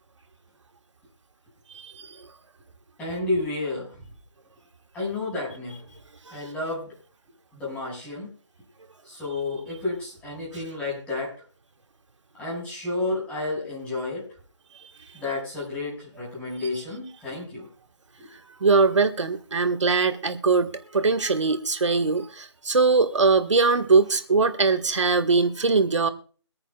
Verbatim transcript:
Andy Weir. I know that name. I loved The Martian. So if it's anything like that, I'm sure I'll enjoy it. That's a great recommendation. Thank you. You're welcome. I'm glad I could potentially sway you. So, uh, beyond books, what else have been filling your